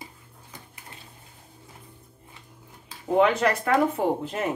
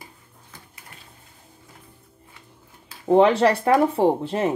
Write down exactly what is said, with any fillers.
O óleo já está no fogo, gente.